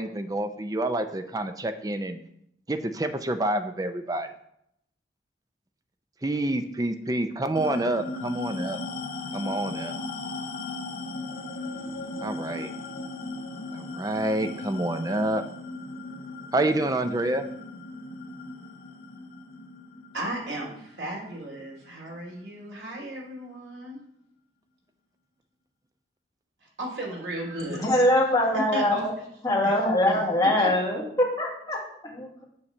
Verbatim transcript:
been going for you. I like to kind of check in and get the temperature vibe of everybody. Peace, peace, peace. Come on up. Come on up. Come on up. All right. All right. Come on up. How you doing, Andrea? I am fabulous. How are you? Hi, everyone. I'm feeling real good. Hello, hello. Hello, hello, hello.